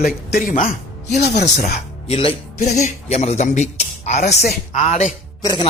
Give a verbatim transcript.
இல்லை தெரியுமா? இளவரசரா? இல்லை. பிறகு எமது தம்பி அரசே. ஆடே. பிறகு